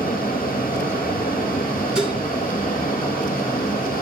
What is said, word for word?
(no speech)